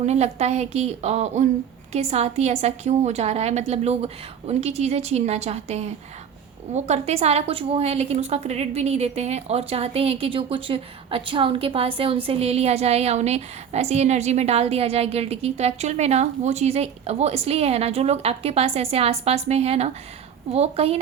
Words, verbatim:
उन्हें लगता है कि उनके साथ ही ऐसा क्यों हो जा रहा है, मतलब लोग उनकी चीज़ें छीनना चाहते हैं। वो करते सारा कुछ वो है, लेकिन उसका क्रेडिट भी नहीं देते हैं और चाहते हैं कि जो कुछ अच्छा उनके पास है उनसे ले लिया जाए या उन्हें ऐसी एनर्जी में डाल दिया जाए गिल्ट की। तो एक्चुअल में ना वो चीज़ें वो इसलिए है ना, जो लोग आपके पास ऐसे आसपास में है ना, वो कहीं